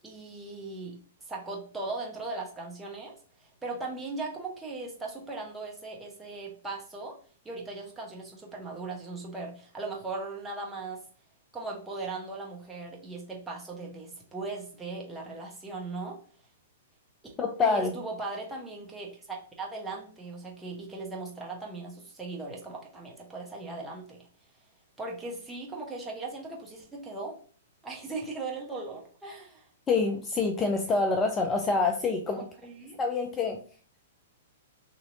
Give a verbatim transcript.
y sacó todo dentro de las canciones, pero también ya como que está superando ese, ese paso y ahorita ya sus canciones son súper maduras y son súper, a lo mejor nada más como empoderando a la mujer y este paso de después de la relación, ¿no? Y Total. estuvo padre también que, que saliera adelante, o sea, que, y que les demostrara también a sus seguidores como que también se puede salir adelante. Porque sí, como que Shakira siento que pues sí se quedó, ahí se quedó en el dolor. Sí, sí, tienes toda la razón. O sea, sí, como ¿No que crees? está bien que